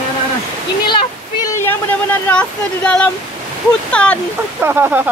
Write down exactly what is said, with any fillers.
Inilah feel yang benar-benar rasa di dalam hutan.